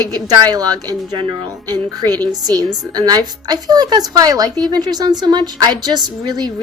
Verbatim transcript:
dialogue in general and creating scenes, and I I feel like that's why I like the Adventure Zone so much. I just really, really